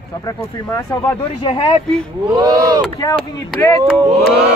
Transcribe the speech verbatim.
Só pra confirmar, Salvadores de Rap, Uou! Kelvin e Preto, Uou!